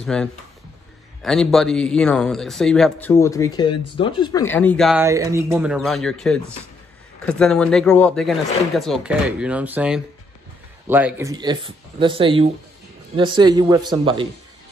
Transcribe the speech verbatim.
man. Anybody, you know, like say you have two or three kids, don't just bring any guy, any woman around your kids, because then when they grow up, they're gonna think that's okay. You know what I'm saying? Like if if let's say you, let's say you with somebody,